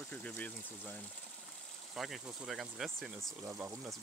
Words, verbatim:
gewesen zu sein. Ich frage mich, wo der ganze Rest hin ist oder warum das